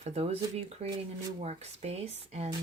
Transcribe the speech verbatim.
for those of you creating a new workspace and